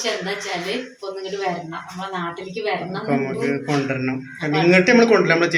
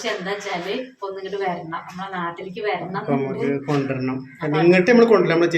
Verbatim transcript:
എന്താ വെച്ചാല് ഇപ്പൊ ഇങ്ങോട്ട് വരണം, നമ്മളെ നാട്ടിലേക്ക് വരണം, കൊണ്ടുവരണം. ഇങ്ങോട്ട് നമ്മൾ കൊണ്ടുവരണം.